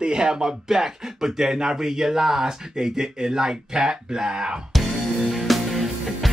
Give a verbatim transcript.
They had my back, but then I realized they didn't like Pat Blau.